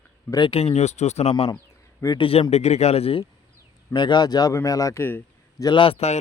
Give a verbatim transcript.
Breaking news చూస్తున్నాం మనం. విటిజిఎం degree college mega job మేళాకి జిల్లా స్థాయి